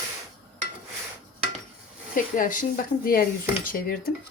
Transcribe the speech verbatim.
Tekrar şimdi bakın diğer yüzünü çevirdim.